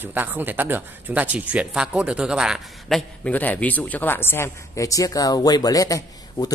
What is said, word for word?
chúng ta không thể tắt được, chúng ta chỉ chuyển pha code được thôi các bạn ạ. Đây mình có thể ví dụ cho các bạn xem cái chiếc uh, Wayblade đây.